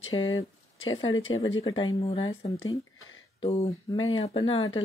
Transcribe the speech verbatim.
छः छः साढ़े छः बजे का टाइम हो रहा है समथिंग। तो मैं यहाँ पर ना आटा